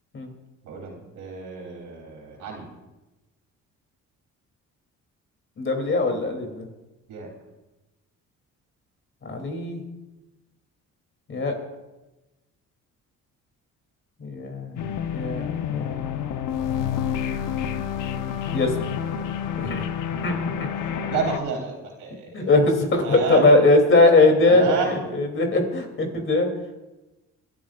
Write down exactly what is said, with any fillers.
مم. هقول لك آه علي. ده بالياء ولا ألف ده؟ يا. علي. ياء. ياء. ياء. ياسر. لا ما خدها. طب ها. يا استا- ايه ده؟ ها. ايه ده؟ ايه ده؟